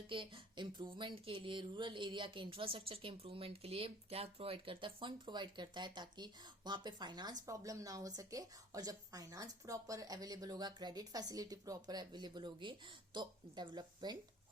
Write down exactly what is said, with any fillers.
के इम्प्रूवमेंट के लिए, रूरल एरिया के इंफ्रास्ट्रक्चर के इम्प्रूवमेंट के लिए क्या प्रोवाइड करता है, फंड प्रोवाइड करता है, ताकि वहां पे फाइनेंस प्रॉब्लम ना हो सके। और जब फाइनेंस प्रॉपर अवेलेबल होगा, क्रेडिट फैसिलिटी प्रॉपर अवेलेबल होगी, तो डेवलपमेंट